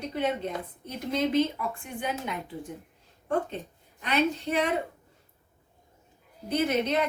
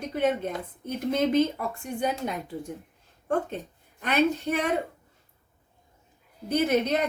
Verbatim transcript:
particular gas. It may be oxygen, nitrogen. Okay, and here the radio